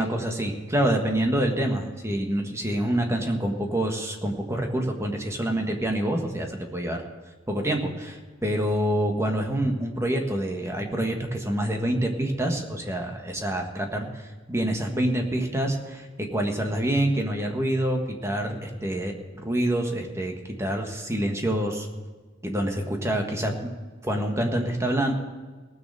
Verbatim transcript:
una cosa así. Claro, dependiendo del tema. Si, si es una canción con pocos, con pocos recursos, ponte si es solamente piano y voz, o sea, eso te puede llevar poco tiempo. Pero cuando es un, un proyecto de, hay proyectos que son más de veinte pistas, o sea, esa, tratar bien esas veinte pistas, ecualizarlas bien, que no haya ruido, quitar este, ruidos, este, quitar silencios donde se escucha quizás cuando un cantante está hablando,